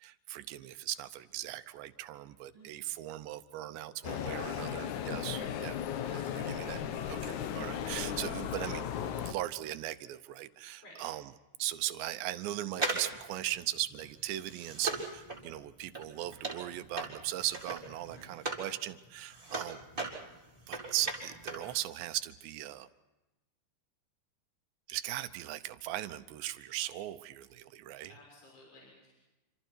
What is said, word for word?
Forgive me if it's not the exact right term, but a form of burnouts one way or another. Yes, yeah. You give me that? Okay, all right. So, but I mean, largely a negative, right? Right. Um, so, so I, I know there might be some questions and some negativity and some, you know, what people love to worry about and obsess about and all that kind of question. Um, but s- there also has to be a, there's got to be like a vitamin boost for your soul here lately, right?